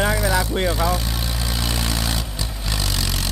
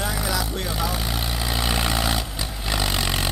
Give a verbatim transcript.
เวลาคุยกับเขา